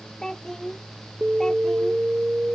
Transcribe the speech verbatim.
Peppy, Peppy.